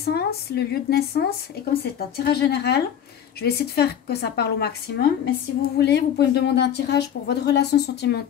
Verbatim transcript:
Le lieu de naissance, et comme c'est un tirage général, je vais essayer de faire que ça parle au maximum, mais si vous voulez, vous pouvez me demander un tirage pour votre relation sentimentale